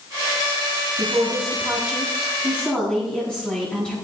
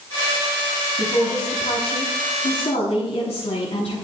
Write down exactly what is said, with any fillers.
Before his departure, he saw Lady Eversleigh and her